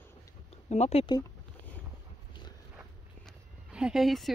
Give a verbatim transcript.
Numa Pippi. Hej,